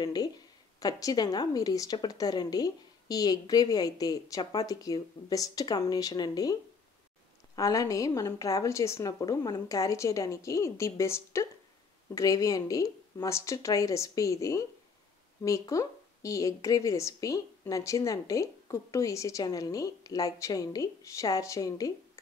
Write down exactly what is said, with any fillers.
అండి ఖచ్చితంగా మీరు ఇష్టపడతారండి। ఈ ఎగ్ గ్రేవీ అయితే చపాతీకి బెస్ట్ కాంబినేషన్ అండి। అలానే మనం ట్రావెల్ చేస్తున్నప్పుడు మనం క్యారీ చేయడానికి ది బెస్ట్ గ్రేవీ అండి। మస్ట్ ట్రై రెసిపీ ఇది। మీకు ఈ ఎగ్ గ్రేవీ రెసిపీ నచ్చిందంటే కుక్ టు ఈజీ ఛానల్ని లైక్ చేయండి, షేర్ చేయండి,